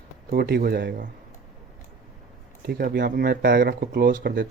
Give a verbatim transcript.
तो वो ठीक हो जाएगा। ठीक है, अब यहाँ पे मैं पैराग्राफ को क्लोज कर देता हूँ।